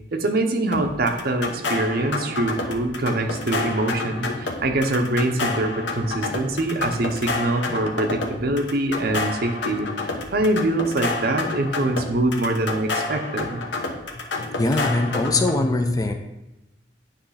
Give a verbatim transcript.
It's amazing how tactile experience through food connects to emotion. I guess our brains interpret consistency as a signal for predictability and safety. Tiny deals like that influence mood more than we expected. Yeah, and also one more thing.